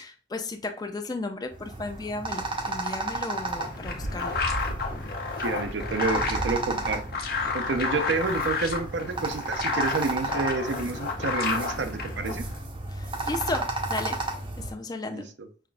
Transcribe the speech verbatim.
Pues si te acuerdas del nombre, porfa envíamelo, envíamelo para buscarlo. Sí, dale, yo te lo, yo te lo comparto. Entonces yo te dejo, yo tengo que hacer un par de cositas. Si quieres salimos, eh, seguimos charlando más tarde, ¿te parece? Listo, dale, estamos hablando. Listo.